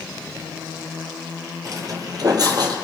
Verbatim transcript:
(no speech)